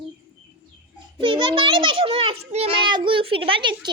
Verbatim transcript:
ফিবার বাড়ি পাশে আমার আইসক্রিম আর গুলো ফিবার দেখছি